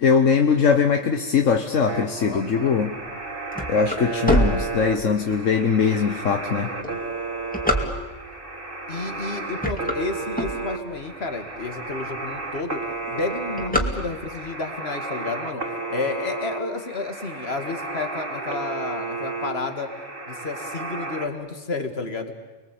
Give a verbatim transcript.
Eu lembro de haver mais crescido, acho que, sei lá, crescido. Eu digo, eu acho que eu tinha uns dez anos, eu vi ele mesmo, de fato, né? E, e, e pronto, esse, esse Batman aí, cara, essa trilogia como um todo, bebe muito da referência de Dark Knight, tá ligado, mano? É, é, é assim, assim, às vezes cai naquela, naquela, naquela parada de ser a síndrome do herói muito sério, tá ligado?